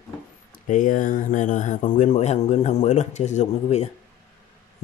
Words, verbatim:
Cái này là còn nguyên mới, hàng nguyên hàng mới luôn, chưa sử dụng nha quý vị.